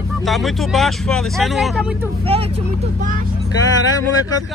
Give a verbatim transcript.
Tá muito baixo, fala. Isso aí não... Tá muito feio, muito baixo. Caralho, molecada.